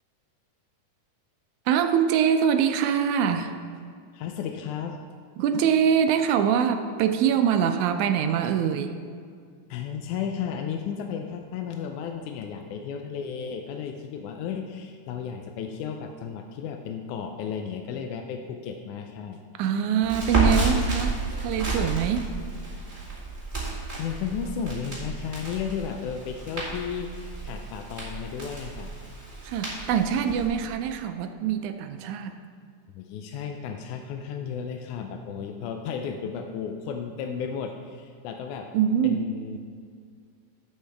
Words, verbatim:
อ้าวคุณเจสวัสดีค่ะครับสวัสดีครับคุณเจได้ข่าวว่าไปเที่ยวมาเหรอคะไปไหนมาเอ่ยอ่าใช่ค่ะอันนี้เพิ่งจะไปภาคใต้มาเพิ่มว่าจริงๆอ่ะอยากไปเที่ยวทะเลก็เลยคิดอยู่ว่าเอ้ยเราอยากจะไปเที่ยวแบบจังหวัดที่แบบเป็นเกาะเป็นอะไรเงี้ยก็เลยแวะไปภูเก็ตมาค่ะอ่าเป็นไงบ้างคะทะเลสวยไหมทะเลค่อนข้างสวยเลยนะคะนี่ก็คือแบบเออไปเที่ยวที่หาดป่าตองมาด้วยนะคะค่ะต่างชาติเยอะไหมคะได้ข่าวว่ามีแต่ต่างชาติโอ้ยใช่ต่างชาติค่อนข้างเยอะเลยค่ะแบบโอ้ยพอไปถึงคือแบบโอ้คนเต็มไปหมดแล้วก็แบบอืมเป็น